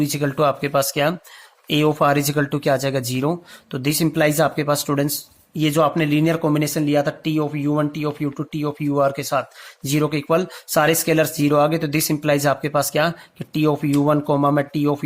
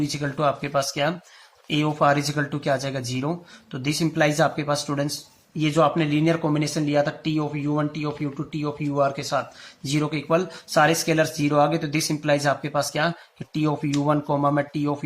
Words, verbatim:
Is equal to आपके पास क्या, ए of are is equal to क्या आ जाएगा जीरो। तो दिस इंप्लाइज आपके पास स्टूडेंट्स ये जो आपने लीनियर कॉम्बिनेशन लिया था T of you one, T of you to, T of you are के साथ जीरो के इक्वल सारे स्केलर्स जीरो आ गए। तो दिस इंप्लाइज आपके पास क्या कि T of you one comma में टी ऑफ